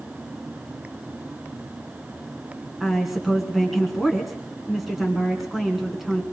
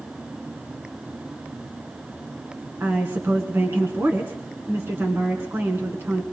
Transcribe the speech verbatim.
I suppose the bank can afford it, Mister Dunbar exclaimed with a tone of